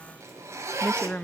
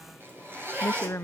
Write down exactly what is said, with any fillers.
Mister